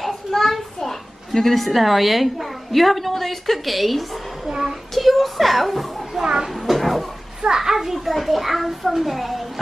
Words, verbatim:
It's my set. You're going to sit there, are you? Yeah. You having all those cookies? Yeah. To yourself? Yeah. Wow. For everybody and for me.